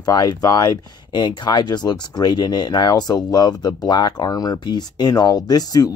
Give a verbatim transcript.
five vibe, and Kai just looks great in it. And I also love the black armor piece in all. This suit